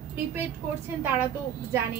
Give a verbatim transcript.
prepaid করছেন তারা তো জানে